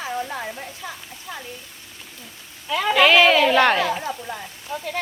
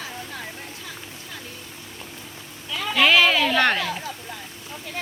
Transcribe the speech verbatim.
တော့လာတယ်မအချအချလေးအေးလာတယ်